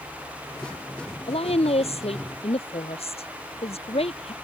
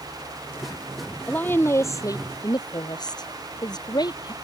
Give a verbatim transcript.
A lion lay asleep in the forest, his great